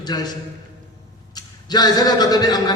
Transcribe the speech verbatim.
Jai Sai. Jai Sai là tata ni ang